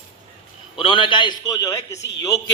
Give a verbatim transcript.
उन्होंने कहा इसको जो है किसी योग्य